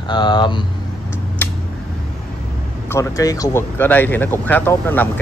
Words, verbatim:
à, còn cái khu vực ở đây thì nó cũng khá tốt, nó nằm